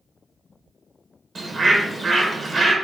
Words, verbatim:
(no speech)